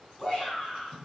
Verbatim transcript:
(no speech)